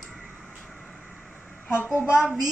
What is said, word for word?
Hakoba V